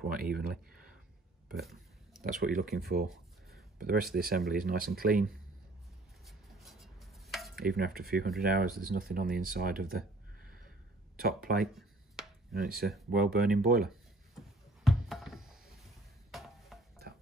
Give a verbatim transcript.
quite evenly, but that's what you're looking for. But the rest of the assembly is nice and clean. Even after a few hundred hours, there's nothing on the inside of the top plate, and it's a well burning boiler.